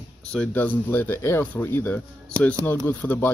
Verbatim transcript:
so it doesn't let the air through either, so it's not good for the bike.